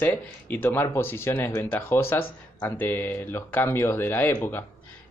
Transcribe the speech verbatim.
y tomar posiciones ventajosas ante los cambios de la época.